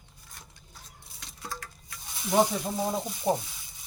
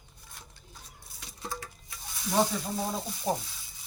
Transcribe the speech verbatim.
লসের সম্ভাবনা খুব কম।